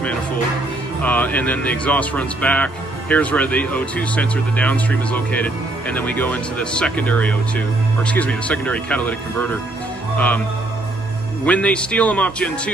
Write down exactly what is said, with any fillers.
manifold, uh, and then the exhaust runs back. Here's where the O two sensor, the downstream, is located, and then we go into the secondary O two, or excuse me, the secondary catalytic converter. Um, when they steal them off Gen two,